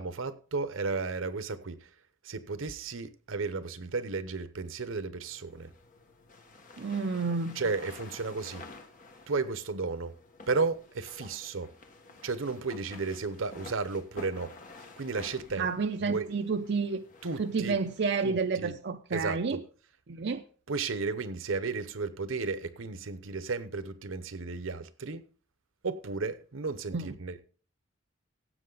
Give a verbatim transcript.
fatto era, era questa qui: se potessi avere la possibilità di leggere il pensiero delle persone, mm. cioè e funziona così, tu hai questo dono, però è fisso, cioè tu non puoi decidere se uta- usarlo oppure no, quindi la scelta è ah quindi puoi... senti tutti, tutti, tutti i pensieri tutti, delle persone, ok, esatto. Sì. Puoi scegliere quindi se avere il superpotere e quindi sentire sempre tutti i pensieri degli altri oppure non sentirne.